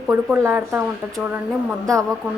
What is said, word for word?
పొడి పొడిలాడుతూ ఉంటుంది చూడండి, ముద్ద అవ్వకుండా